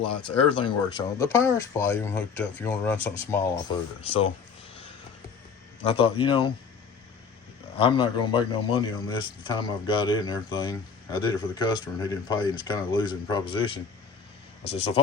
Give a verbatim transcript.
lights, everything works on it. The power supply even hooked up if you want to run something small off of it. So I thought, you know, I'm not going to make no money on this the time I've got it and everything. I did it for the customer and he didn't pay, and it's kind of a losing proposition. I said, so if